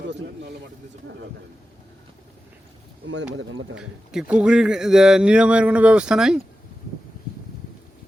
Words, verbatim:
কি কুকুরের নিরাময়ের কোনো ব্যবস্থা নাই?